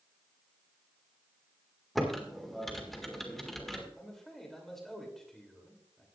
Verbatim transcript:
I'm afraid I must owe it to you.